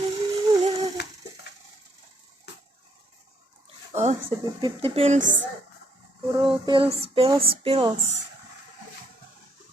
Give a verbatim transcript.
Oh, fifty pills. Puro pills, pills, pills.